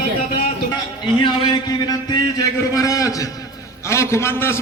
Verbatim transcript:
दादा तुम्हाला અહીં આવે की વિનંતી. જય ગુરુ મહારાજ. આવો કુમાનદાસ